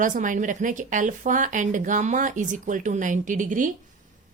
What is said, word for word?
थोड़ा सा माइंड में रखना है कि alpha and gamma is equal to ninety degree